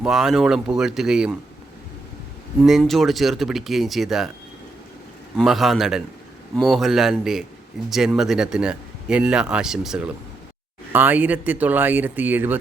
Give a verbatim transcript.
വാനോളം പുകഴ്ത്തുകയും നെഞ്ചോട് ചേർത്ത് പിടിക്കുകയും ചെയ്ത മഹാനടൻ മോഹൻലാലിൻ്റെ ജന്മദിനത്തിന് എല്ലാ ആശംസകളും. ആയിരത്തി തൊള്ളായിരത്തി എഴുപത്തി